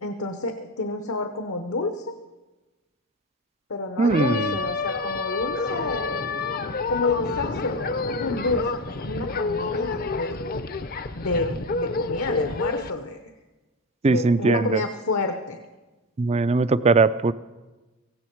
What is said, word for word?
Entonces tiene un sabor como dulce, pero no dulce, Mm. o sea, como dulce, como dulzáceo, es un dulce, es una comida de, de comida, de almuerzo, de, Sí, sí, de una entiendo. comida fuerte. Bueno, me tocará por